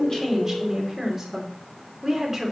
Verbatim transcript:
change in the appearance of, we had to